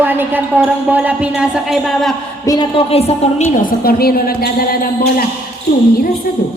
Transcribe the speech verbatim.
Wanikan Porong, bola pinasa kay Babak, binato kay Saturnino. Saturnino nagdadala ng bola, tumira sa dulo.